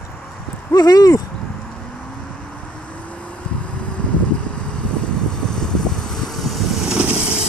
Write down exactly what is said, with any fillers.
Woohoo!